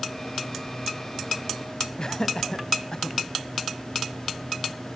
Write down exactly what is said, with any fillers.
(no speech)